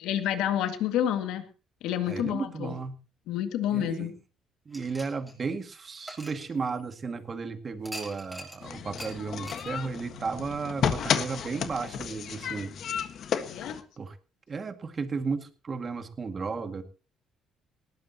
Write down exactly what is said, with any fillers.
Ele vai dar um ótimo vilão, né? Ele é É, muito ele é bom muito ator. bom. Muito bom mesmo. E, e ele era bem subestimado, assim, né? Quando ele pegou a- o papel de Homem de Ferro, ele tava com a carreira bem baixa mesmo, assim. É? Por- é, porque ele teve muitos problemas com droga.